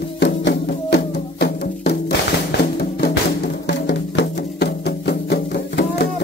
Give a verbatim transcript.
(no speech)